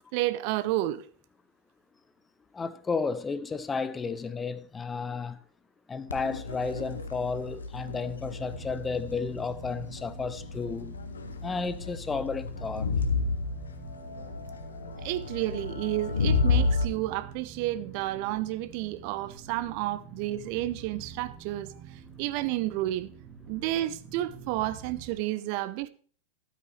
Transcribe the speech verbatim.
played a role. Of course, it's a cycle, isn't it? Uh, empires rise and fall, and the infrastructure they build often suffers too. Uh, it's a sobering thought. It really is. It makes you appreciate the longevity of some of these ancient structures, even in ruin. They stood for centuries uh,